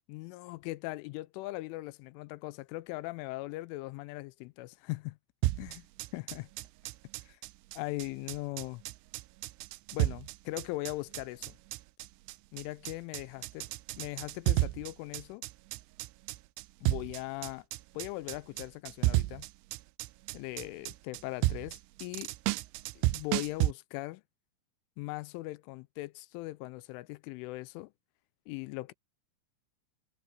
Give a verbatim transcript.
No, ¿qué tal? Y yo toda la vida lo relacioné con otra cosa. Creo que ahora me va a doler de dos maneras distintas. Ay, no. Bueno, creo que voy a buscar eso. Mira que me dejaste, me dejaste pensativo con eso. Voy a, voy a volver a escuchar esa canción ahorita, de T para tres, y voy a buscar más sobre el contexto de cuando Cerati escribió eso y lo que